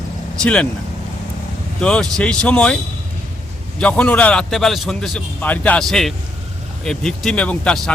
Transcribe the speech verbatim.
ছিলেন না। তো সেই সময় যখন ওরা রাত্রেবেলা সন্ধ্যে বাড়িতে আসে ভিকটিম এবং তার